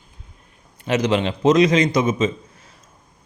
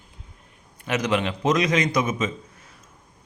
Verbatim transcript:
அடுத்து பாருங்கள் பொருள்களின் தொகுப்பு.